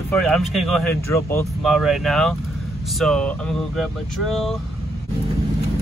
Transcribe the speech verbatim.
For I'm just gonna go ahead and drill both of them out right now. So I'm gonna go grab my drill.